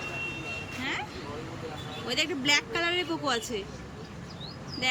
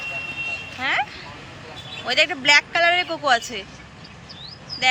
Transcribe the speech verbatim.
হ্যাঁ ওই যে একটা ব্ল্যাক কালারের কোকো আছে